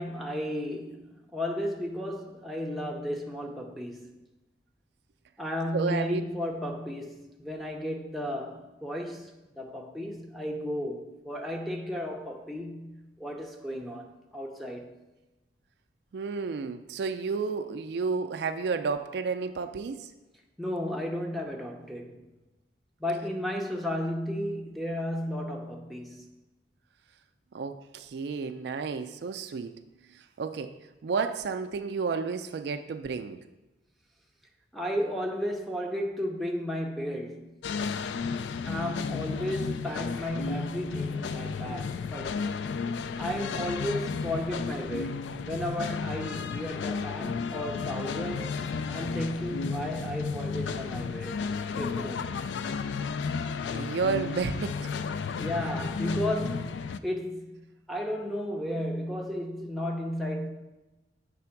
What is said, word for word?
I always because I love the small puppies. I So am have you? craving for puppies. When I get the boys, the puppies, I go for I take care of puppy. What is going on outside? Hmm. So you you have you adopted any puppies? No, I don't have adopted. But in my society, there are a lot of puppies. Okay, nice. So sweet. Okay, what's something you always forget to bring? I always forget to bring my belt. I'm always pack my everything in my bag. But I always forget my belt. Whenever I wear the bag or trouser, I'm thinking why I forget the my belt every time. Your bed. Yeah, because it's I don't know where because it's not inside